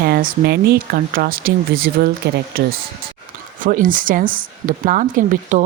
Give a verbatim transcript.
has many contrasting visible characters. For instance, the plant can be tall